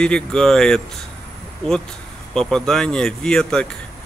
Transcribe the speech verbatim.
Оберегает от попадания веток,